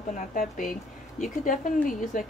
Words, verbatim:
but not that big. You could definitely use like